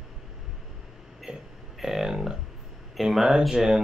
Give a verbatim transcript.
And imagine